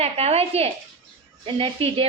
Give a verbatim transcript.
કાવા છે નથી દે